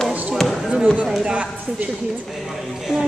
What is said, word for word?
Yes, Jane. You know, that fit.